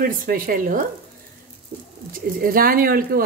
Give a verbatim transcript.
special రాని వాళ్ళకి